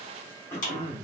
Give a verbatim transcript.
(no speech)